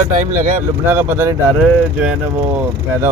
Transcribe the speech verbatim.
Time लगा है। लुबना का पता नहीं डर जो है ना वो पैदा